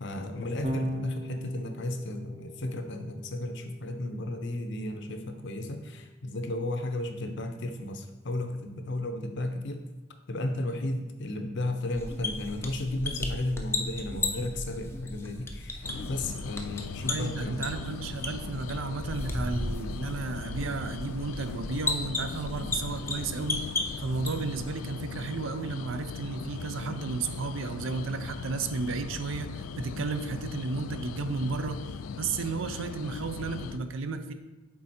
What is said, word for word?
فمن الاخر اخر حته انك عايز ت- الفكره بتاعت انك تسافر تشوف حاجات من بره دي دي انا شايفها كويسه، بالذات لو هو حاجه مش بتتباع كتير في مصر، او لو بتتباع او لو بتتباع كتير تبقى انت الوحيد اللي بتبيعها بطريقه مختلفه، يعني ما تروحش تجيب نفس الحاجات اللي موجوده هنا، ما هو غيرك سابق في حاجه زي دي. بس يعني شوف والله بقى انت انت الكلام عارف، انا شغال في المجال عامة بتاع ال- ان انا ابيع اجيب منتج وابيعه، وانت عارف انا بعرف اسوق كويس قوي. فالموضوع بالنسبة لي كان فكرة حلوة قوي لما عرفت ان في كذا حد من صحابي، او زي ما قلت لك حتى ناس من بعيد شوية بتتكلم في حتة ان المنتج يتجاب من بره. بس اللي هو شوية المخاوف اللي انا كنت بكلمك فيها